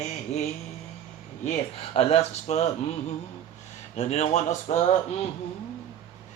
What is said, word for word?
Yeah, yes, I love some spud. Mm-hmm. No, they don't want no spud. Mm-hmm.